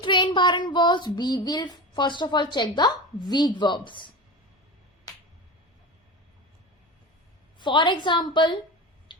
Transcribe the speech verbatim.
train parent verbs, we will first of all check the weak verbs. For example,